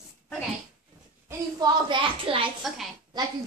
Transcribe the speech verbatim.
Okay. And you fall back like okay, like you